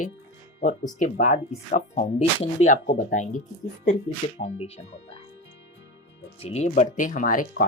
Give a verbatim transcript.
और उसके बाद इसका फाउंडेशन भी आपको बताएंगे कि किस तरीके से फाउंडेशन होता है। तो चलिए बढ़ते हमारे